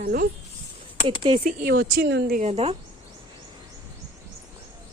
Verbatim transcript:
ఎత్తేసి వచ్చింది ఉంది కదా